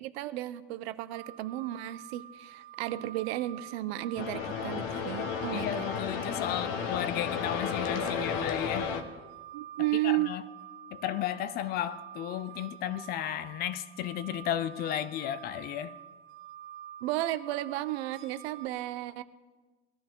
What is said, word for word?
Kita udah beberapa kali ketemu masih ada perbedaan dan persamaan di antara kita gitu ya. Oh iya betul, itu soal keluarga kita masing-masing ya Mbak ya. Tapi hmm. karena keterbatasan waktu, mungkin kita bisa next cerita-cerita lucu lagi ya kali ya. Boleh, boleh banget, nggak sabar.